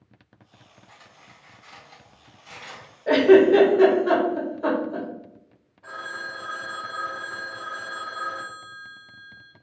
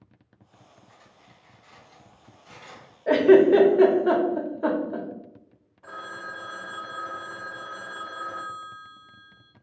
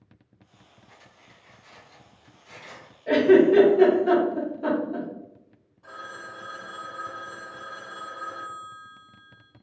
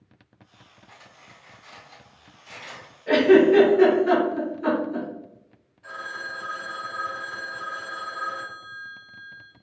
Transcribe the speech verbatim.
(no speech)